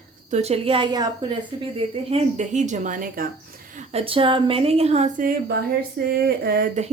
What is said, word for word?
तो चलिए आइए आपको रेसिपी देते हैं दही जमाने का। अच्छा, मैंने यहाँ से बाहर से दही